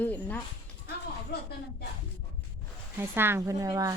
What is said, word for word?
อื่นนะให้สร้างเพิ่นไว้ว่า